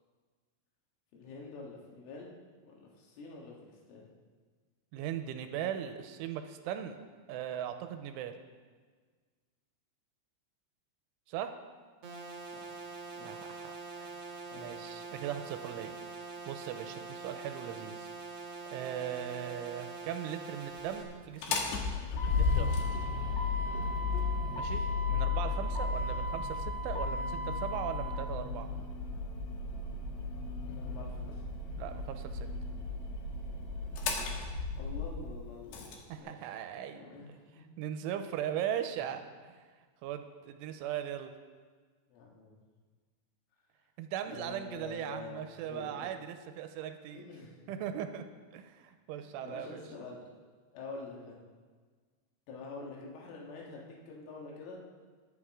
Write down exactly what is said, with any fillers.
في الهند ولا في نيبال ولا في الصين ولا في باكستان؟ الهند، نيبال، الصين، باكستان. آه، اعتقد نيبال. صح؟ ماشي، ده كده واحد صفر ليا. بص يا باشا، في سؤال حلو ولذيذ. آه، كم لتر من الدم في جسم الانسان؟ دي اختيارات. ماشي؟ من أربعة لخمسة ولا من خمسة لستة ولا من ستة لسبعة ولا من تلاتة لأربعة؟ من أربعة لخمسة. لا، من خمسة لستة. الله الله. اتنين صفر يا باشا. خد اديني سؤال يلا. انت عامل زعلان كده ليه يا عم؟ مش بقى عادي، لسه في اسئله كتير. خش على باشا باشا. السؤال اقول لك. طب هقول لك البحر الميت هديك كام دولة كده